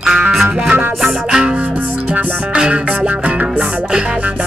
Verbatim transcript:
(no speech)